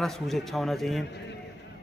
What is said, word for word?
सूज अच्छा होना चाहिए।